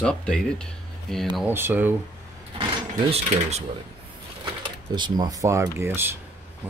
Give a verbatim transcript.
update it. And also this goes with it. This is my five gas, my